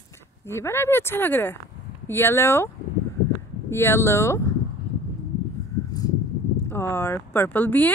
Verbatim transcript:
ये वाला भी अच्छा लग रहा है, येलो येलो और पर्पल भी है।